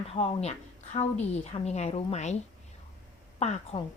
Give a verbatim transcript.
ทองเนี่ยเข้าดีทำยังไงรู้ไหมปากของ